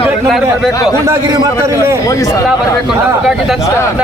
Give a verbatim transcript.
ಗೂಂಡಾಗಿರಿ ಮಾಡ್ತಾರೆ.